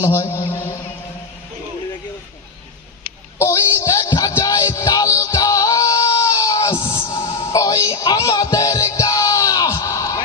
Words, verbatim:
হয় ওই দেখা যায় তাল গাছ ওই আমাদের